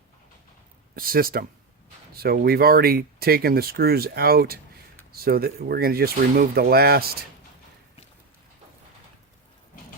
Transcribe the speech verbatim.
system. So we've already taken the screws out, so that we're going to just remove the last